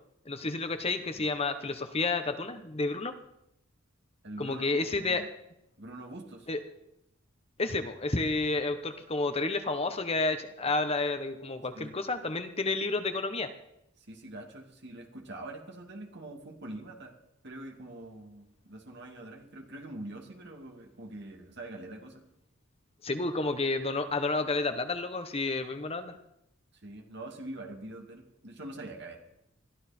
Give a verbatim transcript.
no sé si lo cacháis, que se llama Filosofía Gatuna, de Bruno. El como Bruno, que ese te... Bruno Bustos. Eh, ese, po, ese autor que es como terrible famoso, que ha hecho, habla de, de como cualquier sí. cosa, también tiene libros de economía. Sí, sí, cacho, sí, lo he escuchado varias cosas de él, como fue un polímata, creo que como de hace unos años atrás, creo, creo que murió, sí, pero como que sabe caleta de cosas. Sí, pues como que donó, ha donado caleta de plata, loco, sí, es muy buena onda. Sí, no, sí vi varios videos de él, de hecho no sabía caer.